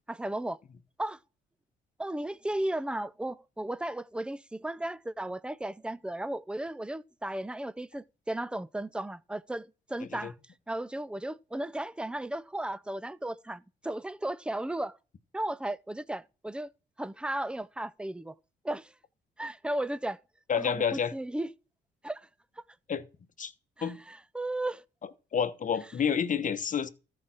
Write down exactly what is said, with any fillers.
他才问我，哦哦，你会介意的嘛？我我我在我我已经习惯这样子了，我在家也是这样子的。然后我我就我就傻眼了，因为我第一次见到这种症状啊，呃真真章，对对对，然后就我就我能讲一讲啊，你都后来走这样多场，走这样多条路啊，然后我才我就讲，我就很怕、哦，因为我怕非礼我，然后我就讲，不要这样不要这样，哎不，我我没有一点点事